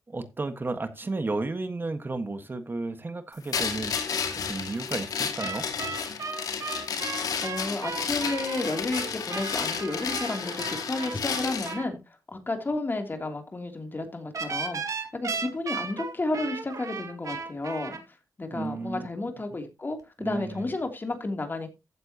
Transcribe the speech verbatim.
어떤 그런 아침에 여유 있는 그런 모습을 생각하게 되는 무슨 이유가 있을까요? 어 아침에 여유 있게 보내지 않고 요즘처럼 그렇게 급하게 시작을 하면은 아까 처음에 제가 막 공유 좀 드렸던 것처럼 약간 기분이 안 좋게 하루를 시작하게 되는 것 같아요. 내가 뭔가 음. 잘못하고 있고 그다음에 네네. 정신없이 막 그냥 나가니